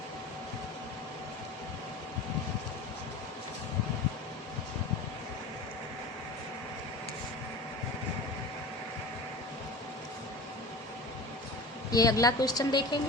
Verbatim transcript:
ये अगला क्वेश्चन देखेंगे।